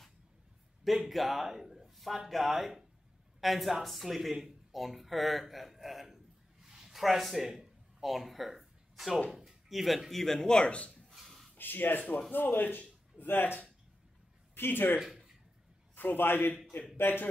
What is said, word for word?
big guy, fat guy, ends up sleeping on her and, and pressing on her. So even, even worse, she has to acknowledge that Peter provided a better